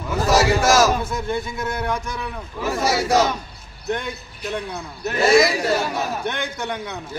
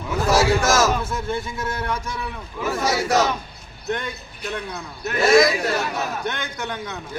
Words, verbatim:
కొనసాగిద్దాం. ప్రొఫెసర్ జయశంకర్ గారి ఆచారాలను కొనసాగిద్దాం. జై తెలంగాణ, జై తెలంగాణ, జై తెలంగాణ.